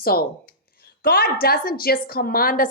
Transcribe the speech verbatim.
soul. God doesn't just command us